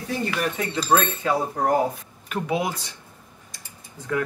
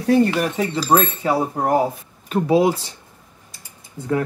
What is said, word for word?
You're gonna take the brake caliper off. Two bolts is gonna